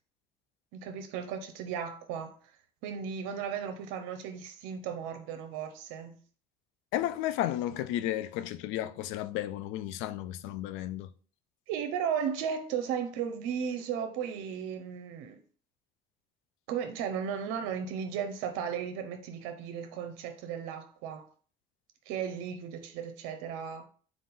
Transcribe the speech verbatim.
Capisco il concetto di acqua, quindi quando la vedono poi fanno, c'è distinto, mordono forse. Eh, ma come fanno a non capire il concetto di acqua se la bevono, quindi sanno che stanno bevendo? Sì, però il getto, sai, improvviso, poi mh, come- cioè, non, non hanno l'intelligenza tale che gli permette di capire il concetto dell'acqua, che è il liquido, eccetera, eccetera.